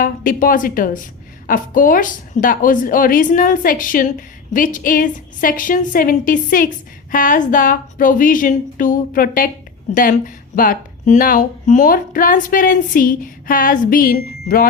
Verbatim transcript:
depositors. Of course, the original section, which is section seventy-six, has the provision to protect them, but now more transparency has been brought